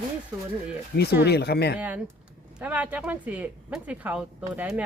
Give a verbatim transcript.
มีศูนย์อีกมีศูนย์อีกเหรอครับแม่แต่ว่าจักมันสิมันสิเข้าตัวใดแม่